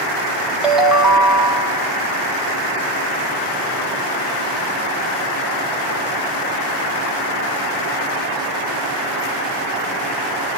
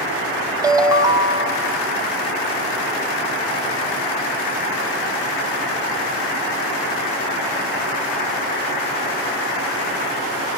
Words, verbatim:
(no speech)